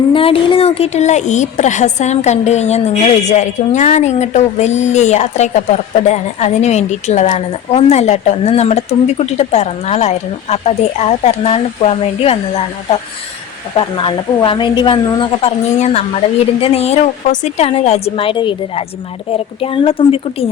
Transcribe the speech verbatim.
കണ്ണാടിയിൽ നോക്കിയിട്ടുള്ള ഈ പ്രഹസനം കണ്ടു കഴിഞ്ഞാൽ നിങ്ങൾ വിചാരിക്കും ഞാൻ എങ്ങോട്ടോ വലിയ യാത്രയൊക്കെ പുറപ്പെടുകയാണ്, അതിന് വേണ്ടിയിട്ടുള്ളതാണെന്ന്. ഒന്നല്ല കേട്ടോ, ഒന്ന് നമ്മുടെ തുമ്പിക്കുട്ടിയുടെ പിറന്നാളായിരുന്നു. അപ്പം അതെ ആ പിറന്നാളിന് പോകാൻ വേണ്ടി വന്നതാണ് കേട്ടോ. അപ്പോൾ പിറന്നാളിന് പോകാൻ വേണ്ടി വന്നു എന്നൊക്കെ പറഞ്ഞു കഴിഞ്ഞാൽ നമ്മുടെ വീടിൻ്റെ നേരെ ഓപ്പോസിറ്റാണ് രാജിമ്മയുടെ വീട്. രാജിമ്മയുടെ പേരക്കുട്ടിയാണല്ലോ തുമ്പിക്കുട്ടി.